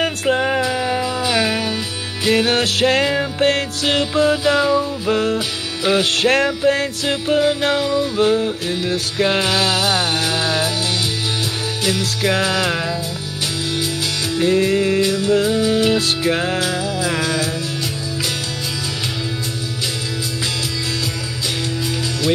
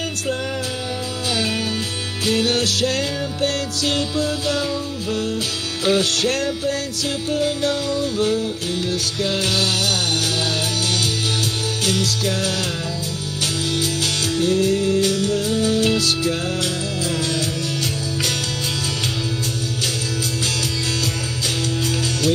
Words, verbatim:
In a champagne supernova, a champagne supernova in the sky, in the sky, in the sky.